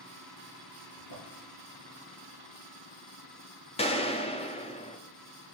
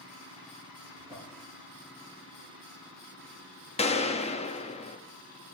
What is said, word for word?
(no speech)